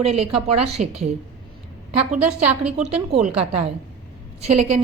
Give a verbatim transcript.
করে লেখাপড়া শেখে। ঠাকুরদাস চাকরি করতেন কলকাতায়। ছেলেকে